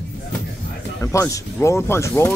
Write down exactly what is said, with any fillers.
And punch. Roll and punch. Roll.